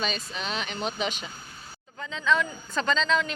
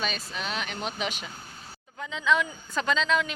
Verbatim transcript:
Guys, ah, emote daw siya. Sa pananaw, sa pananaw ni